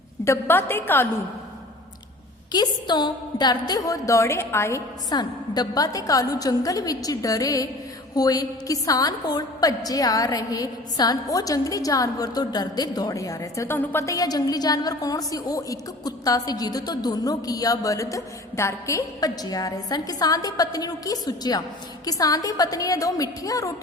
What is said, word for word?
ਡੱਬਾ ਤੇ ਕਾਲੂ ਕਿਸ ਤੋਂ ਡਰਦੇ ਹੋ ਦੌੜੇ ਆਏ ਸਨ। ਡੱਬਾ ਤੇ ਕਾਲੂ ਜੰਗਲ ਵਿੱਚ ਡਰੇ ਹੋਏ ਕਿਸਾਨ ਕੋਲ ਭੱਜੇ ਆ ਰਹੇ ਸਨ। ਉਹ ਜੰਗਲੀ ਜਾਨਵਰ ਤੋਂ ਡਰਦੇ ਦੌੜੇ ਆ ਰਹੇ ਸੀ। ਤੁਹਾਨੂੰ ਪਤਾ ਹੀ ਆ ਜੰਗਲੀ ਜਾਨਵਰ ਕੌਣ ਸੀ, ਉਹ ਇੱਕ ਕੁੱਤਾ ਸੀ ਜਿਹਦੇ ਤੋਂ ਦੋਨੋਂ ਕੀ ਆ ਬਲਦ ਡਰ ਕੇ ਭੱਜੇ ਆ ਰਹੇ ਸਨ। ਕਿਸਾਨ ਦੀ ਪਤਨੀ ਨੂੰ ਕੀ ਸੁੱਝਿਆ। ਕਿਸਾਨ ਦੀ ਪਤਨੀ ਨੇ ਦੋ ਮਿੱਠੀਆਂ ਰੋਟੀਆਂ